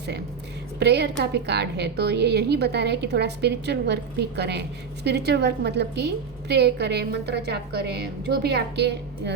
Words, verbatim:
से प्रेयर का भी कार्ड है, तो ये यही बता रहा है कि थोड़ा स्पिरिचुअल वर्क भी करें। स्पिरिचुअल वर्क मतलब कि प्रे करें, मंत्र जाप करें, जो भी आपके